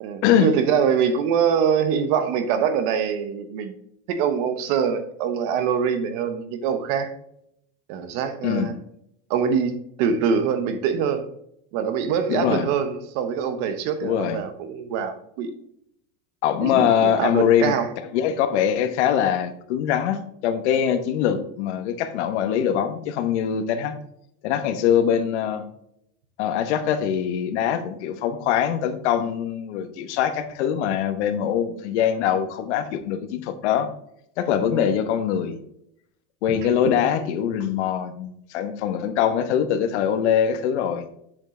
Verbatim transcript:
Ừ, thực ra là mình cũng ờ, hy vọng, mình cảm giác lần này mình thích ông ông Sir này, ông Amorim này hơn những ông khác. Cảm giác ờ, Ừ, ông ấy đi từ từ hơn, bình tĩnh hơn, và nó bị bớt bị đúng áp lực rồi, hơn so với các ông thầy trước, đúng là ông rồi. nào cũng vào cũng bị ổng bị bị uh, áp lực Amorim cao. cảm giác có vẻ khá là cứng rắn á, trong cái chiến lược mà cái cách mà ổng quản lý đội bóng, chứ không như Ten Hag. Ten Hag ngày xưa bên ờ, ờ, Ajax á, thì đá cũng kiểu phóng khoáng tấn công rồi kiểm soát các thứ, mà vê em u một thời gian đầu không có áp dụng được cái chiến thuật đó. Chắc là vấn đề do con người, quen cái lối đá kiểu rình mò phản phòng ngự phản công cái thứ từ cái thời Ole các thứ rồi.